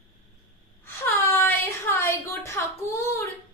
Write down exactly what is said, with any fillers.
হায় হায় গো ঠাকুর,